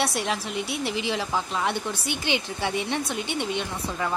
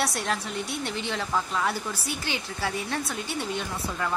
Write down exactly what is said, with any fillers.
செய்யலாம்னு சொல்லிட்டு இந்த வீடியோல பார்க்கலாம். அதுக்கு ஒரு சீக்ரெட் இருக்கு. அது என்னன்னு சொல்லிட்டு இந்த வீடியோல நான் சொல்றேன்.